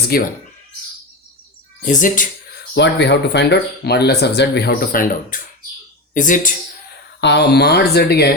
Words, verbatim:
is given. Is it? What we have to find out? Modulus of z we have to find out. Is it? ಆ mod z ಗೆ